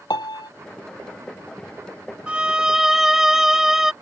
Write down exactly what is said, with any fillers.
(no speech)